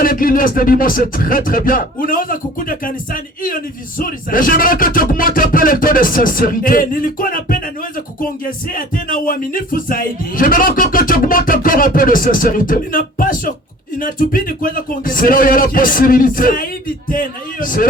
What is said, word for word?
L'église de dimanche, c'est très très bien. Mais j'aimerais que tu augmentes un peu le taux de sincérité. J'aimerais encore que tu augmentes encore un peu de sincérité. C'est là où il y a la possibilité. C'est là